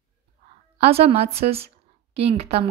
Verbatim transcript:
Азаматсыз, кийинки тамга